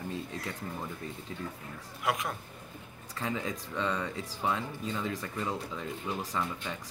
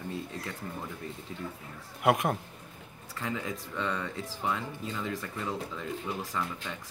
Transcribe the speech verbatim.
I mean, it gets me motivated to do things. How come? It's kind of it's uh it's fun. You know, there's like little uh, little sound effects